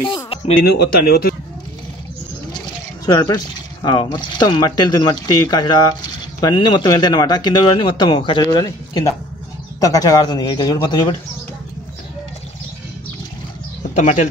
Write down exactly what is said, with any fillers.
మీరు ఒత్తండి ఒత్తు చూడండి ఫ్రెండ్స్ మొత్తం మట్టి వెళ్తుంది మట్టి కచడ ఇవన్నీ మొత్తం వెళ్తాయి అన్నమాట కింద చూడండి మొత్తం కచడ చూడండి కింద మొత్తం కచడ కారుతుంది అయితే చూడు మొత్తం చూపెట్టి మొత్తం మట్టి